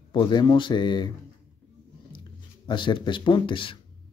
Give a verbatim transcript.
podemos eh, hacer pespuntes.